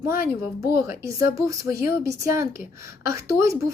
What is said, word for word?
обманював Бога і забув свої обіцянки, а хтось був